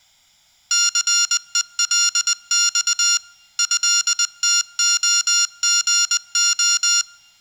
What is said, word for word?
(no speech)